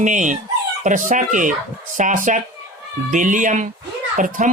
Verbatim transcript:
में प्रशा के शासक विलियम प्रथम